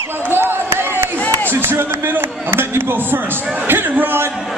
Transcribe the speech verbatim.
Since you're in the middle, I'm letting you go first. Hit it, Rod.